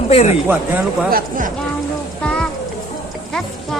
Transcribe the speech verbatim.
Peri. Kuat, jangan lupa. Jangan lupa subscribe.